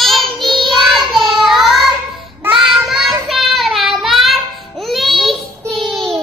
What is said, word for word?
El día de hoy vamos a grabar listing.